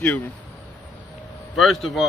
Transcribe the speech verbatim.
you. First of all,